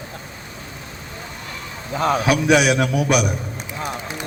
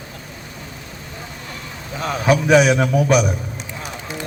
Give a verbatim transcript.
સમજાય અને મુબારક.